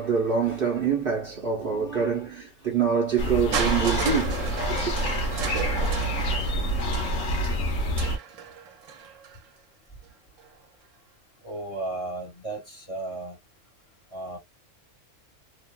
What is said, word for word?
the long-term impacts of our current technological boom will be. Oh, uh, that's uh, uh,